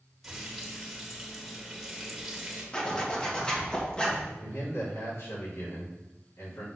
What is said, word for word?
From him the half shall be given, and from